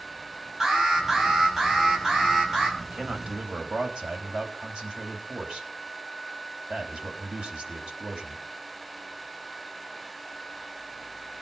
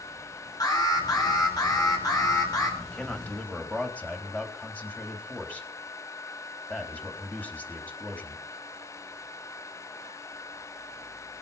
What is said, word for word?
Cannot deliver a broadside without concentrated force. That is what produces the explosion.